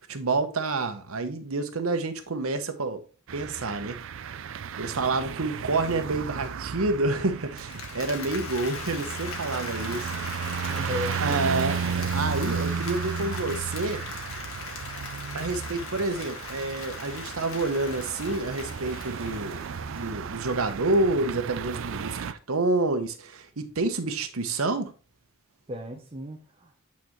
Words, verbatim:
Futebol tá aí desde quando a gente começa a pensar, né? Eles falavam que um córner bem batido era meio gol. Eles sempre falavam isso. Ah, aí eu queria ver com você a respeito, por exemplo, é, a gente estava olhando assim a respeito do, do- dos jogadores, até mesmo dos cartões, e tem substituição? Tem, sim.